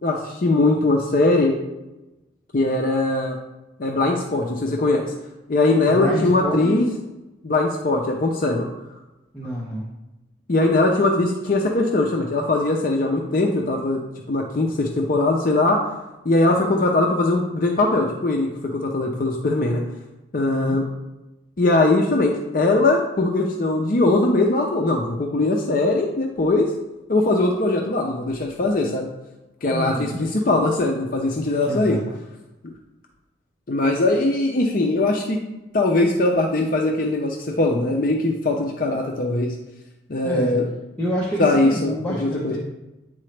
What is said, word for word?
eu assisti muito uma série que era é, Blind Spot, não sei se você conhece. E aí nela Blind tinha uma Spot? atriz... Blind Spot, é ponto cego. Não, não. E aí nela tinha uma atriz que tinha essa questão, justamente. Ela fazia a série já há muito tempo, eu tava tipo na quinta, sexta temporada, sei lá. E aí ela foi contratada para fazer um grande papel, tipo ele que foi contratado para fazer o Superman, né? Uh, e aí, justamente, ela, por questão de honra mesmo, ela falou, não, vou concluir a série, depois eu vou fazer outro projeto lá, não vou deixar de fazer, sabe? Porque ela é a atriz principal da série, não fazia sentido ela sair. Mas aí, enfim, eu acho que talvez pela parte dele faz aquele negócio que você falou, né? Meio que falta de caráter, talvez. É, é, eu acho que ele isso, o baixo,